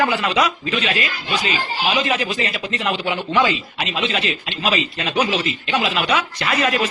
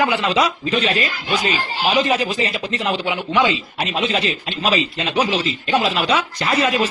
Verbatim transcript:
मुलाचं नाव होतं विठोजीराजे भोसले. मालोजीराजे भोसले यांच्या पत्नीचं नाव होतं पोरांनो उमाबाई, आणि मालोजीराजे आणि उमाबाई यांना दोन मुलं होती. एका मुलाचं नाव होतं शहाजीराजे भोसले.